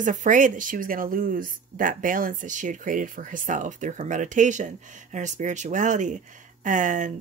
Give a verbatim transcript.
was afraid that she was going to lose that balance that she had created for herself through her meditation and her spirituality. And